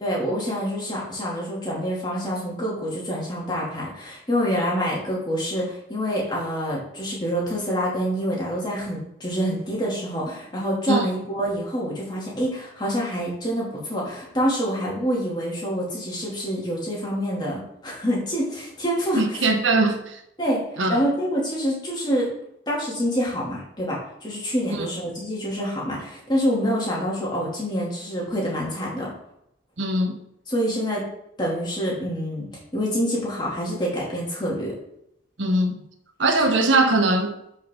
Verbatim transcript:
对，我现在就想想着说转变方向，从个股就转向大盘，因为我原来买个股是因为呃，就是比如说特斯拉跟英伟达都在很就是很低的时候，然后赚了一波以后，我就发现诶，好像还真的不错。当时我还误以为说我自己是不是有这方面的天天赋，天分，对，然嗯后结果其实就是当时经济好嘛，对吧？就是去年的时候经济就是好嘛，但是我没有想到说哦，今年是亏得蛮惨的。嗯。所以现在等于是，嗯，因为经济不好，还是得改变策略。嗯，而且我觉得现在可能